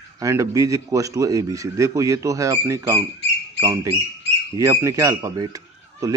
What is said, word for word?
And B is equal to A B C. देखो ये तो है अपनी काउंट काउंटिंग, ये अपने क्या अल्फ़ाबेट। तो